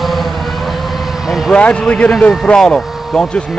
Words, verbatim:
and gradually get into the throttle. Don't just